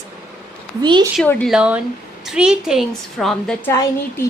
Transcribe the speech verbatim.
We should learn three things from the tiny teacher.